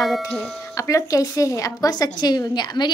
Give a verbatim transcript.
स्वागत है। आप लोग कैसे हैं? आपको अच्छे होंगे। मेरी